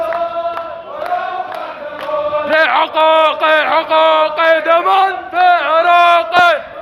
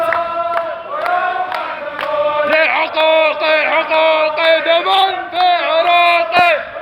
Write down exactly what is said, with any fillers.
في حقوقي حقوقي دم في عراقي